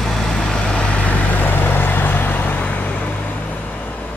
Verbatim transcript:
(no speech)